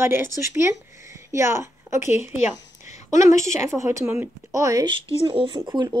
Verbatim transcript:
drei D S zu spielen. Ja, okay, ja. Und dann möchte ich einfach heute mal mit euch diesen Ofen, coolen